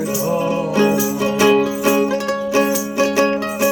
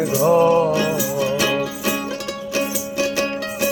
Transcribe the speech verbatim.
(no speech)